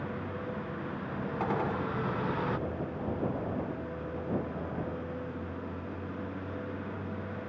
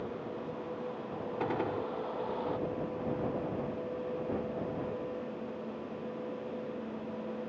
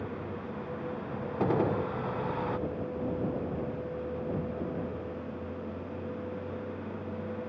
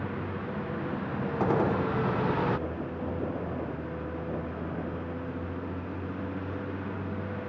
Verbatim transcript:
(no speech)